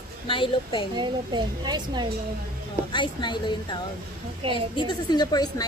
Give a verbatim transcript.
Milo Peng. Milo Peng. Ice Milo. Oh, Ice Milo yung tawag. Okay. Dito sa Singapore is